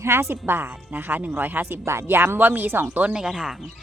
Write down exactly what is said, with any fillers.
ห้าสิบบาทนะคะหนึ่งร้อยห้าสิบบาทย้ำว่ามีสองต้นในกระถาง